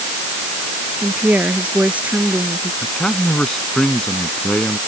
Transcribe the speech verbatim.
And Pierre, his voice trembling as he... I can't remember strings on the play. I'm